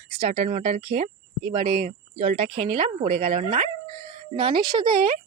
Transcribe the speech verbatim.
Starter মোটার খেয়ে এবারে জলটা খেয়ে নিলাম, পড়ে গেল নান। নানের সাথে